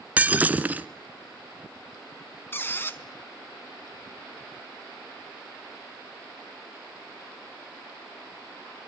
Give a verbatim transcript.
(no speech)